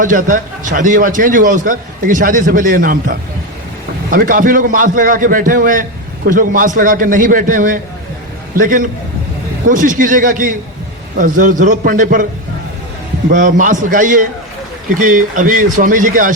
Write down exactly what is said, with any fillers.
जाता है, शादी के बाद चेंज हुआ उसका, लेकिन शादी से पहले ये नाम था। अभी काफ़ी लोग मास्क लगा के बैठे हुए हैं, कुछ लोग मास्क लगा के नहीं बैठे हुए हैं, लेकिन कोशिश कीजिएगा कि ज़रूरत पड़ने पर मास्क लगाइए, क्योंकि अभी स्वामी जी के